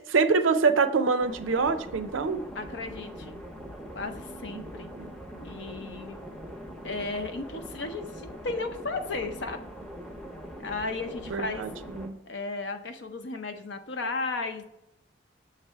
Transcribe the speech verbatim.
Sempre você tá tomando antibiótico, então? Acredite, quase sempre. E é impossível, a gente não tem nem o que fazer, sabe? Aí a gente Verdade. faz é, a questão dos remédios naturais,